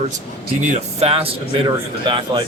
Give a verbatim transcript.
Do you need a fast emitter in the backlight?